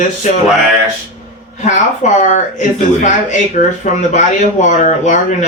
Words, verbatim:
Splash. How far is this five acres from the body of water large enough